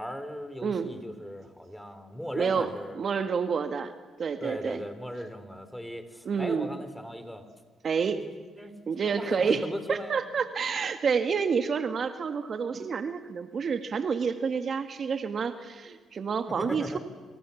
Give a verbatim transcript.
玩儿游戏嗯，就是好像默没认的是，有默认中国的，对对对对对，对，默认中国的。所以，哎，我刚才嗯，想到一个，哎，哎，其实你这个可以，挺不错呀。对，因为你说什么跳出盒子，我心想那他可能不是传统意义的科学家，是一个什么什么皇帝